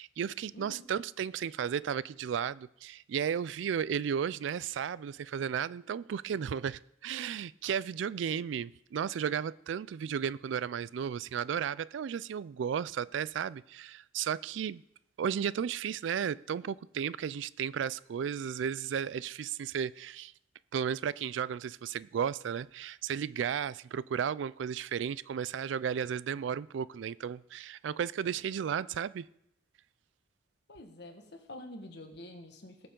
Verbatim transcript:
E eu fiquei, nossa, tanto tempo sem fazer, tava aqui de lado. E aí eu vi ele hoje, né, sábado, sem fazer nada, então por que não, né? Que é videogame. Nossa, eu jogava tanto videogame quando eu era mais novo, assim, eu adorava. Até hoje, assim, eu gosto até, sabe? Só que hoje em dia é tão difícil, né? Tão pouco tempo que a gente tem para as coisas. Às vezes é, é difícil, assim, ser... Pelo menos pra quem joga, não sei se você gosta, né? Você ligar, assim, procurar alguma coisa diferente, começar a jogar ali, às vezes demora um pouco, né? Então, é uma coisa que eu deixei de lado, sabe? Pois é, você falando em videogame, isso me, fe-